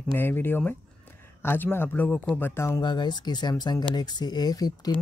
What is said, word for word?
नए वीडियो में। आज मैं आप लोगों को बताऊंगा गाइस कि सैमसंग गैलेक्सी ए फिफ्टीन